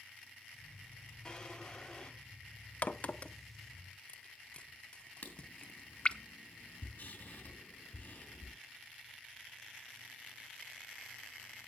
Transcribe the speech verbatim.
(no speech)